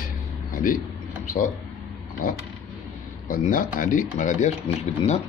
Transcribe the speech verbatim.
هادي صافي ها. قلنا هادي ما غادياش نجبدنا